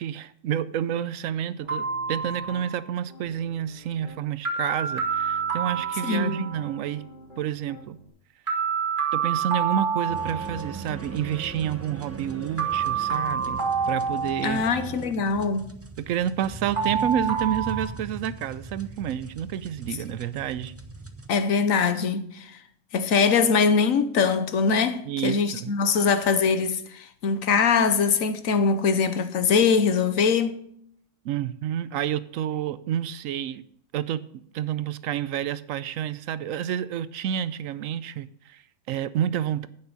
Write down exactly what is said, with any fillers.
que meu, o meu orçamento, eu tô tentando economizar para umas coisinhas assim, reforma de casa. Então acho que viagem Sim. não. Aí, por exemplo, tô pensando em alguma coisa para fazer, sabe? Investir em algum hobby útil, sabe? Para poder. Ai, que legal. Tô querendo passar o tempo ao mesmo tempo resolver as coisas da casa. Sabe como é? A gente nunca desliga, não é verdade? É verdade. É férias, mas nem tanto, né? Que a gente Isso. tem nossos afazeres em casa, sempre tem alguma coisinha pra fazer, resolver. Uhum. Aí eu tô, não sei, eu tô tentando buscar em velhas paixões, sabe? Às vezes eu tinha antigamente é, muita vontade